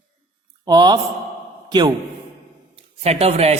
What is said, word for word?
of Q, set of rational